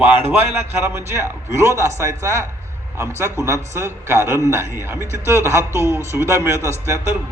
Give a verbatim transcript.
वाढवायला खरा म्हणजे विरोध असायचा आमचा कुणाचं कारण नाही. आम्ही तिथं राहतो, सुविधा मिळत असल्या तर